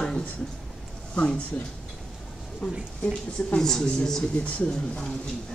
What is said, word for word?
再一次，放一次。嗯，一次一次一次。